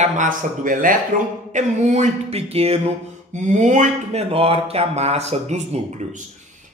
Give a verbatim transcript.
A massa do elétron é muito pequeno, muito menor que a massa dos núcleos.